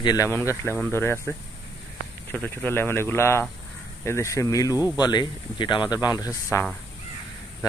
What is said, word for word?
যে লেমন গাছ লেমন ধরে আছে, ছোট ছোট লেমন, এগুলা এদেশে মিলু বলে, যেটা আমাদের বাংলাদেশের চা।